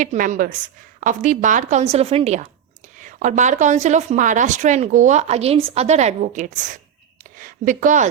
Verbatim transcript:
members of the Bar Council of India or Bar Council of Maharashtra and Goa against other advocates, because